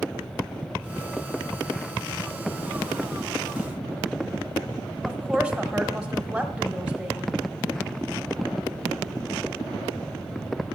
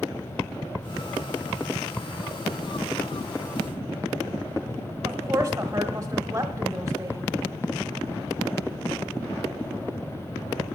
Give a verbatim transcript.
Of course, the heart must have leapt in those days.